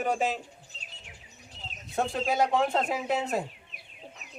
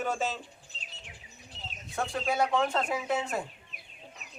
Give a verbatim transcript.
होते हैं। सबसे पहला कौन सा सेंटेंस है?